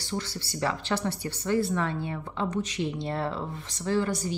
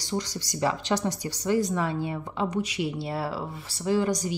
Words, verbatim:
ресурсы в себя, в частности, в свои знания, в обучение, в свое развитие.